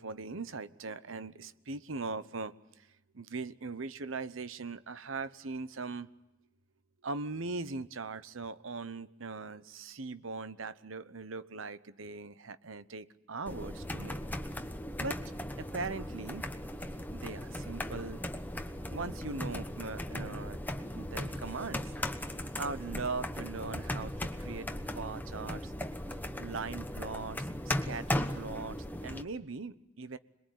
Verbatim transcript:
for the insight. Uh, and speaking of uh, vi- visualization, I have seen some amazing charts uh, on uh, Seaborn that lo- look like they ha- uh, take hours to make. But apparently, they are simple once you know uh, uh, the commands. I would love to learn how to create bar charts, line plots, scatter plots, and maybe even